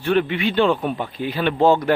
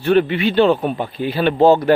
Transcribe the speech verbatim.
জুড়ে বিভিন্ন রকম পাখি, এখানে বক